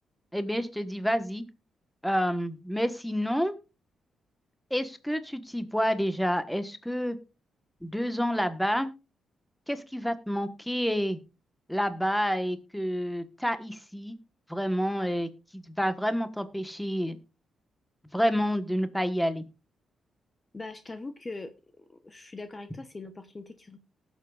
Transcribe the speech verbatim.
eh bien, je te dis, vas-y. Euh, mais sinon, est-ce que tu t'y vois déjà? Est-ce que deux ans là-bas, qu'est-ce qui va te manquer là-bas et que tu as ici vraiment et qui va vraiment t'empêcher vraiment de ne pas y aller? Bah, je t'avoue que je suis d'accord avec toi, c'est une opportunité qui